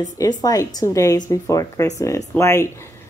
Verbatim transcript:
It's like two days before Christmas. Like,